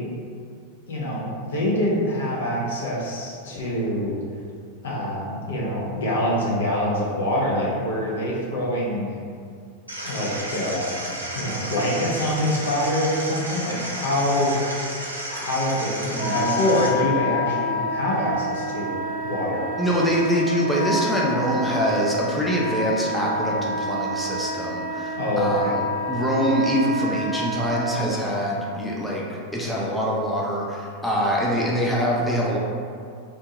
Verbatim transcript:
you know, they didn't have access to, um, you know, gallons and gallons of water. Like, were they throwing, like, uh, you know, blankets on these fires or something? Like, how how can they afford? Do they actually even have access to water? No, they, they do. By this time, Rome has a pretty advanced aqueduct and plumbing system. Oh, okay. Um, Rome, even from ancient times, has had y- like it's had a lot of water, uh, and they and they have they have a